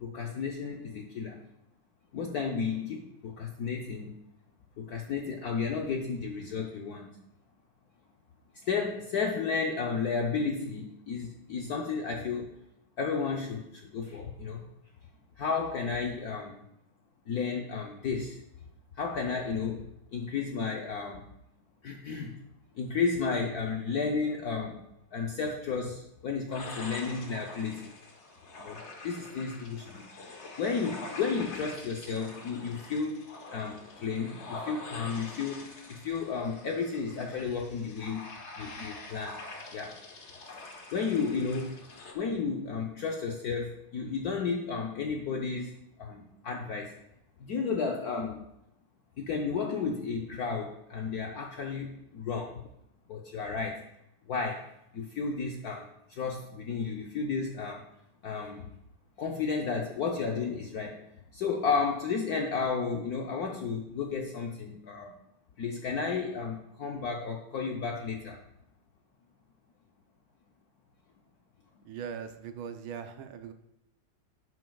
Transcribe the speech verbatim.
procrastination is a killer. Most time we keep procrastinating, procrastinating, and we are not getting the result we want. Self self learned um, liability is is something I feel everyone should should go for. You know, how can I um, learn um, this? How can I you know increase my um, increase my um, learning um, and self trust when it comes to learning liability? You know, this is things people should do. When you when you trust yourself, you, you feel um, clean, you feel calm, you feel you feel um, everything is actually working the way you, you plan. Yeah. When you you know when you um, trust yourself, you, you don't need um, anybody's um, advice. Do you know that um, you can be working with a crowd and they are actually wrong, but you are right? Why? You feel this um, trust within you. You feel this um, um, confidence that what you are doing is right. So um, to this end, I will, you know, I want to go get something. Uh, please, can I um, come back or call you back later? Yes, because yeah,